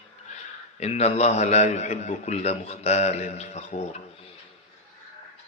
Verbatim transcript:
إن الله لا يحب كل مختال فخور.